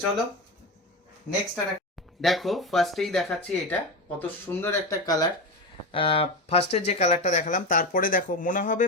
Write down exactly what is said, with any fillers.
চলো নেক্সট আর দেখো, ফার্স্টেই দেখাচ্ছি এটা কত সুন্দর একটা কালার। ফার্স্টের যে কালারটা দেখালাম, তারপরে দেখো মনে হবে